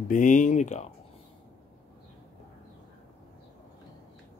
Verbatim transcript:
Bem legal.